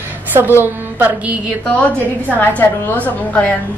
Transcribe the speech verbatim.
sebelum pergi gitu, jadi bisa ngaca dulu sebelum kalian